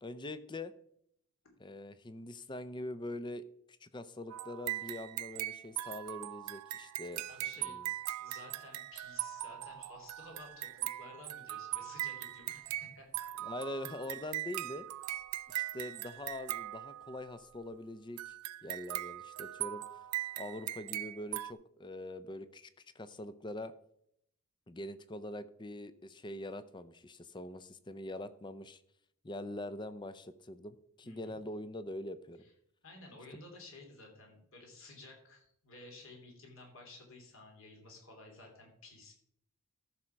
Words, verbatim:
Öncelikle e, Hindistan gibi böyle küçük hastalıklara bir anda böyle şey sağlayabilecek işte. Abi şey hmm, zaten pis, zaten hasta olan topluluklardan mı diyorsun ve sıcak iklim? Aynen oradan değil de işte daha az, daha kolay hasta olabilecek yerlerden işte atıyorum Avrupa gibi böyle çok e, böyle küçük küçük hastalıklara genetik olarak bir şey yaratmamış işte savunma sistemi yaratmamış yerlerden başlatırdım Hı ki hı. genelde oyunda da öyle yapıyorum. Aynen İşte oyunda da şeydi zaten böyle sıcak ve şey bir iklimden başladıysan yayılması kolay zaten pis.